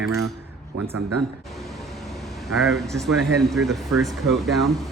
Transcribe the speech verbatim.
camera once I'm done. All right, just went ahead and threw the first coat down